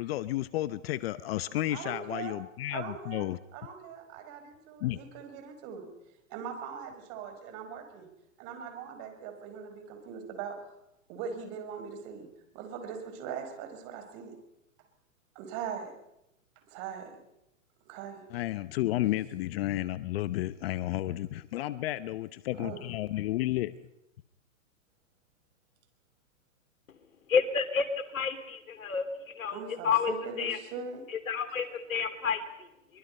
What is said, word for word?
result. You were supposed to take a, a screenshot while your eyes were closed. I don't care. I got into it. He couldn't get into it. And my phone had to charge, and I'm working. And I'm not going back there for him to be confused about what he didn't want me to see. Motherfucker, this is what you asked for. This is what I see. I'm tired. I'm tired. Okay. I am too. I'm mentally drained up a little bit. I ain't gonna hold you. But I'm back though with you fucking with y'all, nigga. We lit. It's the it's the Pisces in us, you know. I'm it's so always a damn it's always a damn Pisces. You